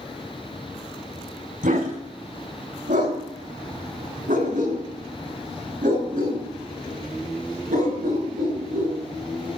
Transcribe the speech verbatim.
(no speech)